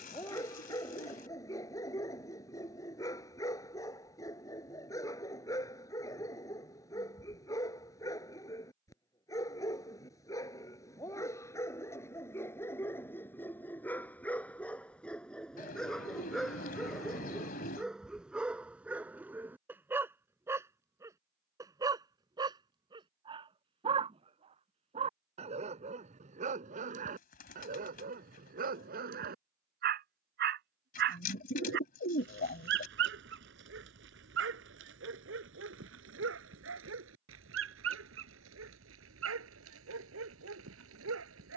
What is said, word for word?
(no speech)